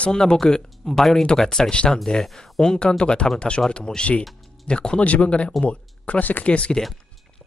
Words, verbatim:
そんな僕、バイオリンとかやってたりしたんで、音感とか多分多少あると思うし、で、この自分がね、思う。クラシック系好きで、